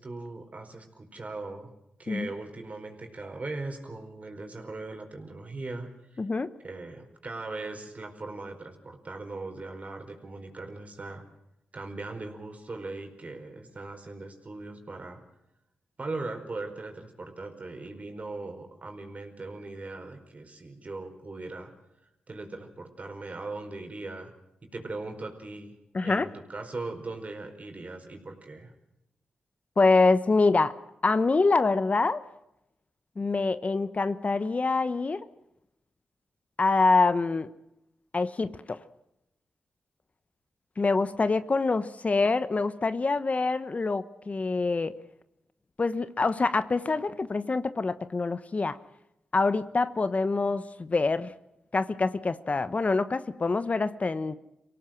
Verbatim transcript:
¿Tú has escuchado que Ujú, últimamente cada vez con el desarrollo de la tecnología, ujú, eh, cada vez la forma de transportarnos, de hablar, de comunicarnos está cambiando y justo leí que están haciendo estudios para valorar poder teletransportarte y vino a mi mente una idea de que si yo pudiera teletransportarme, ¿a dónde iría? Y te pregunto a ti, ajá. en tu caso, ¿dónde irías y por qué? Pues mira, a mí la verdad me encantaría ir a, mm, a Egipto. Me gustaría conocer, me gustaría ver lo que, pues, l- o sea, a pesar de que precisamente por la tecnología, ahorita podemos ver casi, casi que hasta, bueno, no casi, podemos ver hasta en